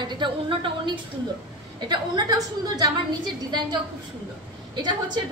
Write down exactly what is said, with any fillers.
এটা ওড়নাটা অনেক সুন্দর, এটা ওড়নাটাও সুন্দর, জামার নিচের ডিজাইনটাও খুব সুন্দর। এটা হচ্ছে